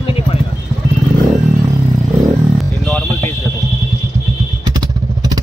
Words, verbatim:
में नहीं पड़ेगा। नॉर्मल पेज देखो।